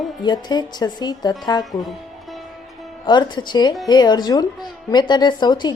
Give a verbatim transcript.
યથેચ્છસી તથા કુરુ। અર્થ છે, હે અર્જુન, મેં તને સૌથી